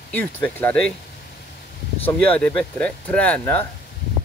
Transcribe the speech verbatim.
Utveckla dig som gör dig bättre. Träna.